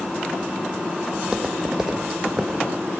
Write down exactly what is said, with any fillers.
(no speech)